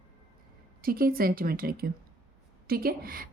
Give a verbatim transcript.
ठीक है, centimetre cube. ठीक है,